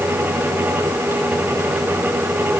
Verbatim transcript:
(no speech)